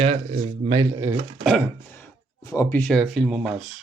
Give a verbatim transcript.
Mail w opisie filmu masz